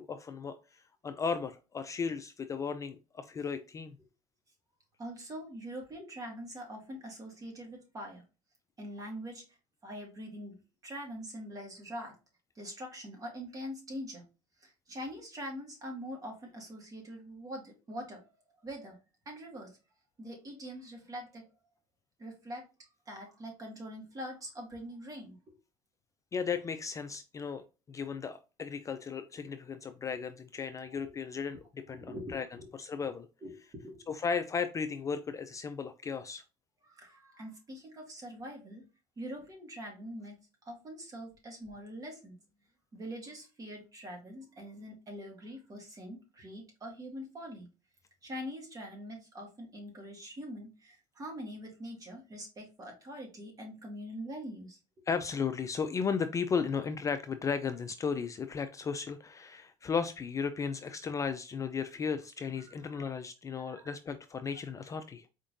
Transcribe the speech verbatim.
often wa- on armor or shields with a warning of heroic theme. Also, European dragons are often associated with fire. In language, fire breathing dragons symbolize wrath, destruction, or intense danger. Chinese dragons are more often associated with water, water, weather, and rivers. Their idioms reflect, the, reflect that, like controlling floods or bringing rain. Yeah, that makes sense. You know, given the agricultural significance of dragons in China, Europeans didn't depend on dragons for survival. So fire fire breathing worked as a symbol of chaos. And speaking of survival, European dragon myths often served as moral lessons. Villages feared dragons as an allegory for sin, greed, or human folly. Chinese dragon myths often encouraged human harmony with nature, respect for authority, and communal values. Absolutely. So even the people you know interact with dragons in stories reflect social philosophy. Europeans externalized you know their fears. Chinese internalized you know respect for nature and authority.